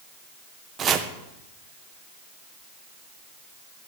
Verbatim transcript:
(no speech)